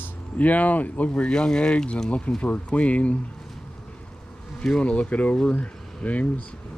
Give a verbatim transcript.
You know, looking for young eggs and looking for a queen. If you want to look it over, James.